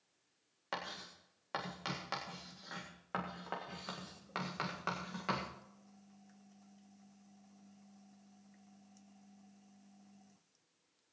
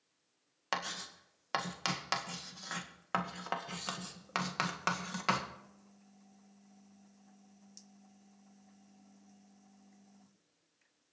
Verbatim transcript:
(no speech)